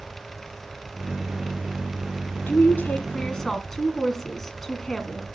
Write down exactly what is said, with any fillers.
Do you take for yourself two horses, two cattle,